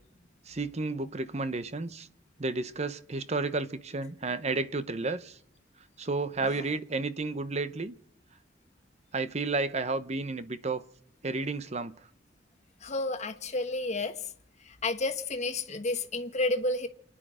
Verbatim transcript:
Seeking book recommendations, they discuss historical fiction and addictive thrillers. So, have you read anything good lately? I feel like I have been in a bit of a reading slump. Oh, actually, yes. I just finished this incredible hit.